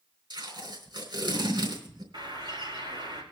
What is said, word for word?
(no speech)